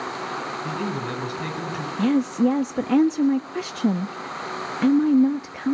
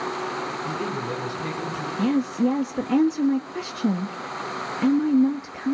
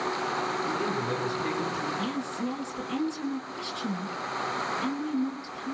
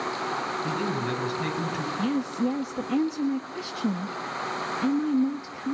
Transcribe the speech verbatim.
Yes, yes, but answer my question. Am I not kind?